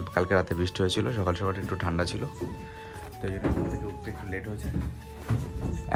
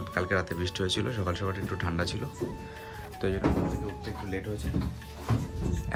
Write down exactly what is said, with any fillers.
কালকে রাতে বৃষ্টি হয়েছিল, সকাল সকাল একটু ঠান্ডা ছিল, তো এই জন্য ঘুম থেকে উঠতে একটু লেট হয়েছে।